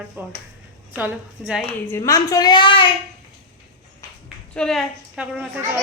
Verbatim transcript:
তারপর চলো যাই। এই যে মাম চলে আয়, চলে আয় ঠাকুরের মাথায়।